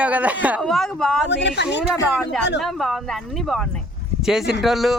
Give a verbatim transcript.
కదా బాగుంది, కూర బాగుంది, అన్నం బాగుంది, అన్ని బాగున్నాయి. చేసిన వాళ్ళు